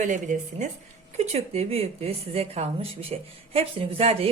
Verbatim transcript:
bölebilirsiniz. Küçüklüğü, büyüklüğü size kalmış bir şey. Hepsini güzelce